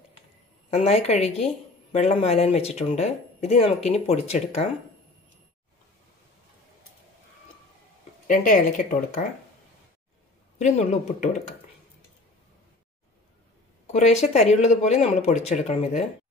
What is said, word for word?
നന്നായി കഴുകി വെള്ളം മാലാൻ വെച്ചിട്ടുണ്ട്. ഇത് നമുക്കിനി പൊടിച്ചെടുക്കാം. രണ്ട് ഏലക്ക ഇട്ട് കൊടുക്കാം. ഒരു നുള്ളു ഉപ്പിട്ട് കൊടുക്കാം. കുറേശ്ശെ തരിയുള്ളതുപോലെ നമ്മൾ പൊടിച്ചെടുക്കണം. ഇത്